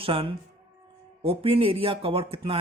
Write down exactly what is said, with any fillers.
Open area cover कितना है?